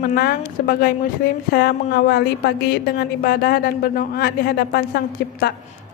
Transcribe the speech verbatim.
Menang, sebagai muslim saya mengawali pagi dengan ibadah dan berdoa di hadapan Sang Cipta.